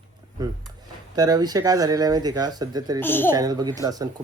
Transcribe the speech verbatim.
तर विषय काय झालेला आहे माहिती का, सध्या तरी तुम्ही चॅनल बघितलं असेल, खूप